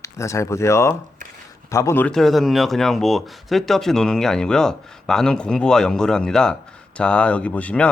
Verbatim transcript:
자, 잘 보세요. 바보 놀이터에서는요 그냥 뭐 쓸데없이 노는 게 아니고요 많은 공부와 연구를 합니다. 자, 여기 보시면